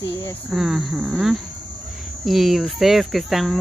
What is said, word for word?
Sí, es. Ajá. Y ustedes que están